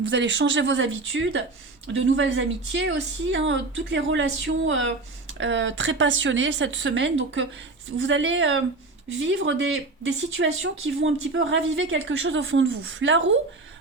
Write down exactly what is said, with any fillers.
Vous allez changer vos habitudes, de nouvelles amitiés aussi, hein, toutes les relations euh, euh, très passionnées cette semaine. Donc euh, vous allez euh, vivre des, des situations qui vont un petit peu raviver quelque chose au fond de vous. La roue,